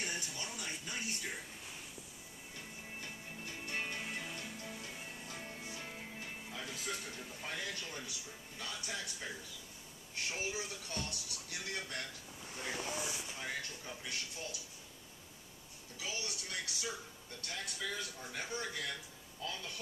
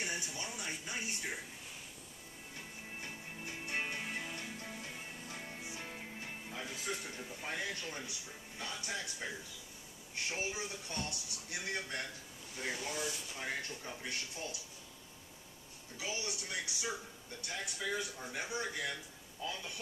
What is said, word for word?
And then tomorrow night, nine Eastern. I've insisted that the financial industry, not taxpayers, shoulder the costs in the event that a large financial company should falter. The goal is to make certain that taxpayers are never again on the hook